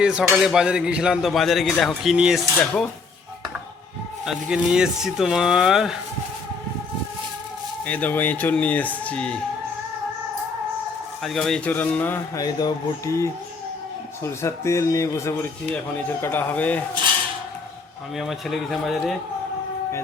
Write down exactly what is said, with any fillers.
সকালে বাজারে গিয়েছিলাম, তো বাজারে গিয়ে দেখো কি নিয়ে এসেছি। দেখো আজকে নিয়ে এসেছি তোমার এই দেখো এঁচড় নিয়ে এসেছি। আজকে আবার এঁচড় রান্না। এই দেখো বটি সরিষার তেল নিয়ে বসে পড়েছি, এখন এঁচড় কাটা হবে। আমি আমার ছেলে গেছিলাম বাজারে।